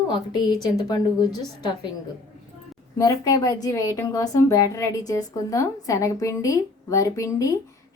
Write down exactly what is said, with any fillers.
ఒకటి చింతపండు గుజ్జు స్టఫింగ్. మిరపకాయ బజ్జీ వేయటం కోసం బ్యాటర్ రెడీ చేసుకుందాం. శనగపిండి, వరిపిండి,